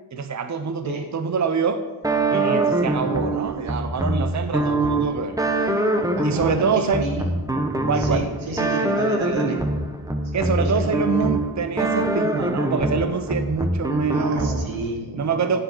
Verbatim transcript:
Entonces a todo el mundo, todo el mundo lo vio y se acabó, ¿no? A los varones y los hembras, todo el mundo lo vio. Y sobre todo, ¿sabes? ¿Cuál, cuál? Sí, sí, sí, dale, dale, dale. Que sobre todo Sailor Moon tenía ese estigma, ¿no? Porque Sailor Moon sí es mucho menos. Ah, sí. No me acuerdo